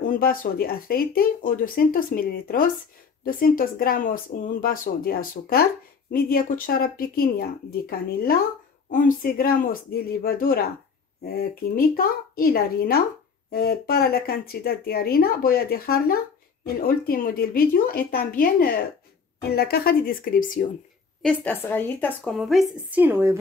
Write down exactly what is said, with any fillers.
un vaso de aceite o doscientos mililitros, doscientos gramos o un vaso de azúcar, media cuchara pequeña de canela, once gramos de levadura eh, química y la harina. Eh, para la cantidad de harina voy a dejarla en el último del vídeo y también eh, en la caja de descripción. Estas galletas, como veis, sin huevo.